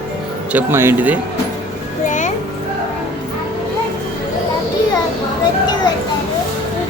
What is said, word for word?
చెప్పమ్మా ఏంటిది?